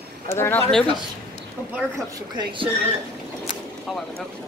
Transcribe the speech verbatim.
Are there oh, enough newbies? Oh, Buttercup's okay, so little. Oh, I would hope so.